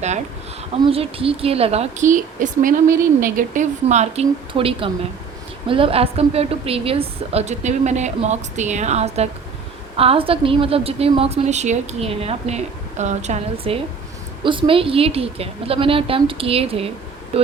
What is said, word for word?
Bad. और मुझे ठीक ये लगा कि इसमें ना मेरी नेगेटिव मार्किंग थोड़ी कम है, मतलब एज़ कम्पेयर टू प्रीवियस जितने भी मैंने मॉक्स दिए हैं आज तक आज तक नहीं मतलब जितने भी मॉक्स मैंने शेयर किए हैं अपने चैनल से, उसमें ये ठीक है। मतलब मैंने अटैम्प्ट किए थे